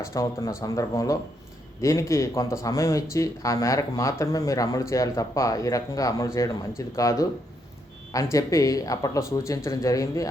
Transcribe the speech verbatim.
కష్టమవుతున్న సందర్భంలో దీనికి కొంత సమయం ఇచ్చి ఆ మేరకు మాత్రమే మీరు అమలు చేయాలి తప్ప ఈ రకంగా అమలు చేయడం మంచిది కాదు అని చెప్పి అప్పట్లో సూచించడం జరిగింది.